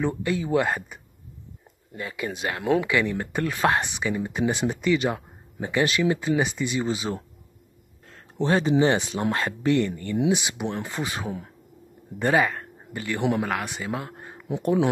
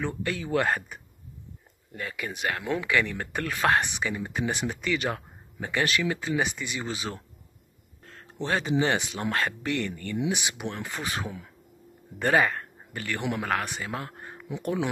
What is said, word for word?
له اي واحد، لكن زعمهم كان يمثل الفحص، كان يمثل الناس متيجه، ما كانش يمثل الناس تيزيوزو. وهاد الناس لما حابين ينسبوا انفسهم درع باللي هما من العاصمه، نقول لهم